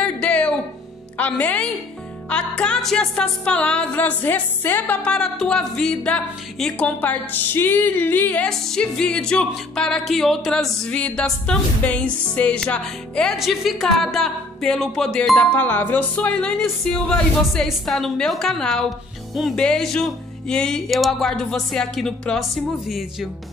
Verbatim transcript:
perdeu. Amém? Acate estas palavras, receba para a tua vida e compartilhe este vídeo para que outras vidas também sejam edificadas pelo poder da palavra. Eu sou a Elaine Silva e você está no meu canal. Um beijo e eu aguardo você aqui no próximo vídeo.